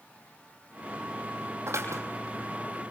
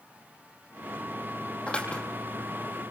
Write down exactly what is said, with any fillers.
(no speech)